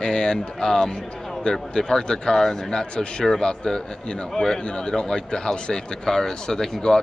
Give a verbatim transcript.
and um, they they park their car and they're not so sure about the, you know, where, you know, they don't like the how safe the car is, so they can go out